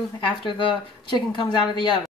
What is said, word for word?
after the chicken comes out of the oven.